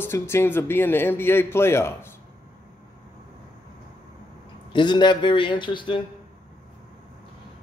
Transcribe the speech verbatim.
two teams will be in the N B A playoffs. Isn't that very interesting?